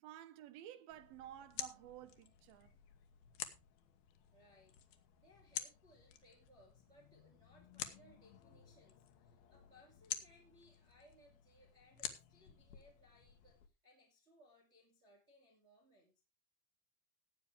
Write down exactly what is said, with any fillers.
Fun to read, but not the whole picture. Right. They are helpful frameworks but not final definitions. A person can be I N F J and still behave like an extrovert in certain environments.